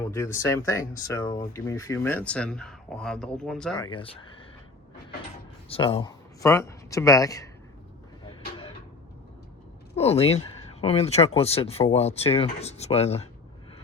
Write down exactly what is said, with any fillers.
We'll do the same thing. So give me a few minutes and we'll have the old ones out. All right, guys. So front to back. A little lean. Well, I mean, the truck was sitting for a while too. So that's why the